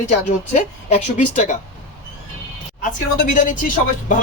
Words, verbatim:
Charge হচ্ছে একশো বিশ টাকা। আজকের মতো বিদায় নিচ্ছি, সবাই ভালো